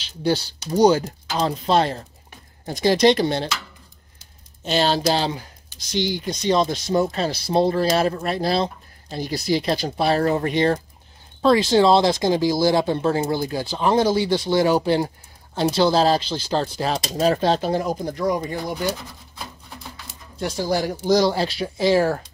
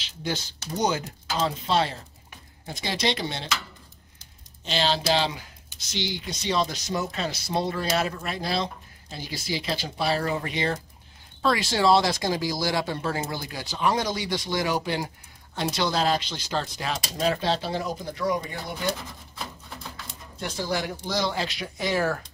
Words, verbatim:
this wood on fire. And it's going to take a minute. And um, see, you can see all the smoke kind of smoldering out of it right now. And you can see it catching fire over here. Pretty soon all that's going to be lit up and burning really good. So I'm going to leave this lid open until that actually starts to happen. As a matter of fact, I'm going to open the drawer over here a little bit just to let a little extra air